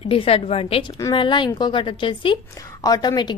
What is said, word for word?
Disadvantage. మళ్ళీ ఇంకొకటి వచ్చేసి ఆటోమేటిక్